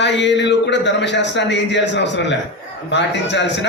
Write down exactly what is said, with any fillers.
ఆ ఏలిలో కూడా ధర్మశాస్త్రాన్ని ఏం చేయాల్సిన అవసరం లేదు, పాటించాల్సిన